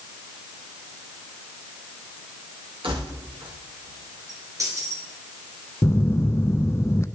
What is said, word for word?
(no speech)